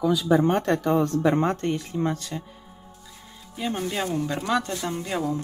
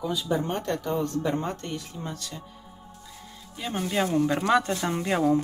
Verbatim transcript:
jakąś bermatę, to z bermaty, jeśli macie. Ja mam białą bermatę, dam białą